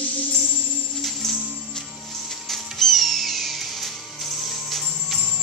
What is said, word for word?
(no speech)